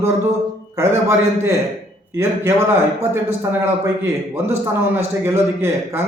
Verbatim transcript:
ಮುಂದುವರೆದು ಕಳೆದ ಬಾರಿಯಂತೆ ಏನು ಕೇವಲ ಇಪ್ಪತ್ತೆಂಟು ಸ್ಥಾನಗಳ ಪೈಕಿ ಒಂದು ಸ್ಥಾನವನ್ನಷ್ಟೇ ಗೆಲ್ಲೋದಕ್ಕೆ ಕಾಂಗ್ರೆಸ್